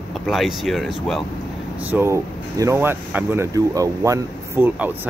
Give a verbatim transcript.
applies here as well. So you know what, I'm gonna do a one full outside